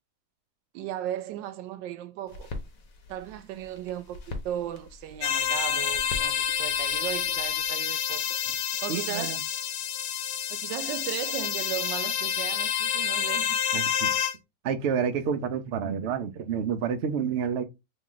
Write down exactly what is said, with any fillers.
y a ver si nos hacemos reír un poco. Tal vez has tenido un día un poquito, no sé, amargado, quizás un poquito decaído y quizás eso te ayude un poco. O Sí, quizás, claro. o quizás te estresen de lo malos que sean los chistes, no sé. Ay, sí. Hay que ver, hay que contarlos para ver, ¿vale? Me, me parece genial